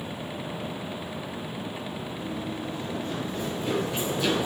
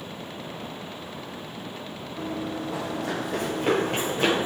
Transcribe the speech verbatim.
(no speech)